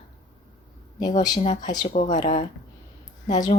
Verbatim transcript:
내 것이나 가지고 가라. 나중